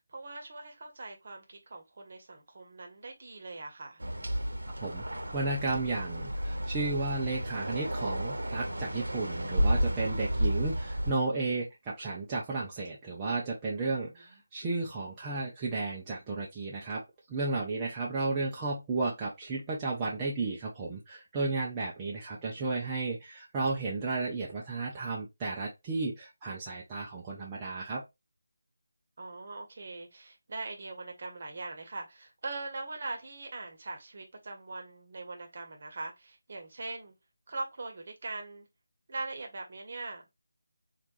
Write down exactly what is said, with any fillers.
เพราะว่าช่วยให้เข้าใจความคิดของคนในสังคมนั้นได้ดีเลยอะค่ะครับผมวรรณกรรมอย่างชื่อว่าเลขาคณิตของรักจากญี่ปุ่นหรือว่าจะเป็นเด็กหญิงโนเอกับฉันจากฝรั่งเศสหรือว่าจะเป็นเรื่องชื่อของข้าคือแดงจากตุรกีนะครับเรื่องเหล่านี้นะครับเล่าเรื่องครอบครัวกับชีวิตประจำวันได้ดีครับผมโดยงานแบบนี้นะครับจะช่วยให้เราเห็นรายละเอียดวัฒนธรรมแต่ละที่ผ่านสายตาของคนธรรมดาครับ อ๋อโอเคได้ไอเดียวรรณกรรมหลายอย่างเลยค่ะเออแล้วเวลาที่อ่านฉากชีวิตประจำวันในวรรณกรรมอะนะคะอย่างเช่นครอบครัวอยู่ด้วยกันรายละเอียดแบบนี้เนี่ย